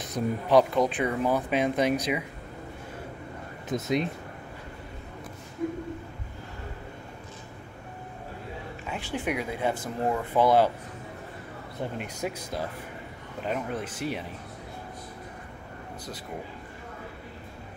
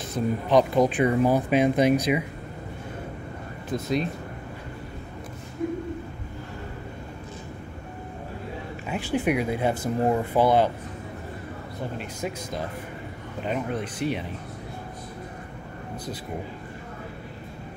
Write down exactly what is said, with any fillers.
Some pop culture Mothman things here to see. I actually figured they'd have some more Fallout seventy-six stuff, but I don't really see any. This is cool.